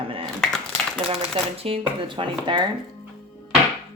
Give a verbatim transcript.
November seventeenth to the twenty-third.